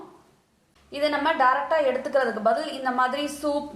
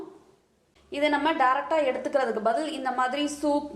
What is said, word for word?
இதை நம்ம டைரெக்டாக எடுத்துக்கிறதுக்கு பதில் இந்த மாதிரி சூப்